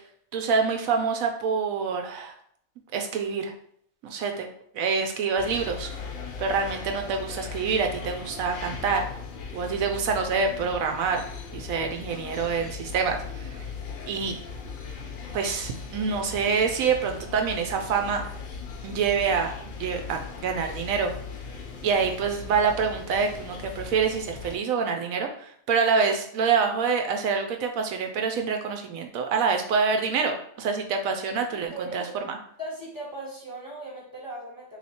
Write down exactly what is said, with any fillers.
Tú seas muy famosa por escribir, no sé, te, eh, escribas libros, pero realmente no te gusta escribir, a ti te gusta cantar, o a ti te gusta, no sé, programar y ser ingeniero en sistemas. Y pues no sé si de pronto también esa fama lleve a, lle- a ganar dinero. Y ahí pues va la pregunta de como que prefieres si ser feliz o ganar dinero, pero a la vez lo de abajo de hacer algo que te apasione pero sin reconocimiento, a la vez puede haber dinero. O sea, si te apasiona, tú le encuentras Obviamente, forma. o sea, si te apasiona, obviamente le vas a meter